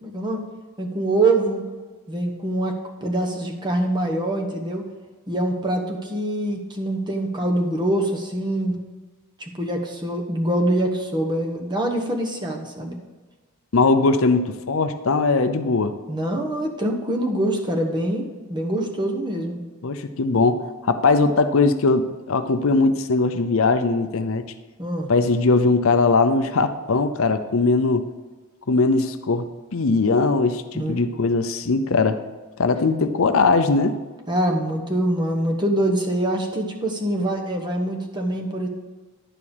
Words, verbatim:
como é que é o nome? Vem com ovo, vem com a, pedaços de carne maior, entendeu? E é um prato que, que não tem um caldo grosso, assim, tipo yakisoba, igual do yakisoba. Dá uma diferenciada, sabe? Mas o gosto é muito forte, tá? É de boa. Não, não, é tranquilo o gosto, cara. É bem, bem gostoso mesmo. Poxa, que bom. Rapaz, outra coisa que eu, eu acompanho muito esse negócio de viagem na internet. Hum. Rapaz, esse dia eu vi um cara lá no Japão, cara, comendo, comendo escorpião, esse tipo de coisa assim, cara. O cara tem que ter coragem, né? Ah, muito, muito doido isso aí. Eu acho que, tipo assim, vai, é, vai muito também por,